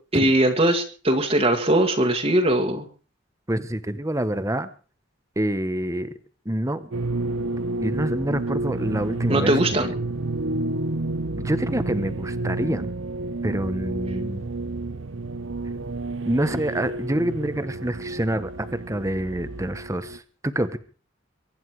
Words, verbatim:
¿Y entonces te gusta ir al zoo? ¿Sueles ir o...? Pues si te digo la verdad, eh, no, y no, no recuerdo la última ¿No te vez gustan? que... Yo diría que me gustarían, pero mm, no sé, ah, yo creo que tendría que reflexionar acerca de, de los dos. ¿Tú qué opinas?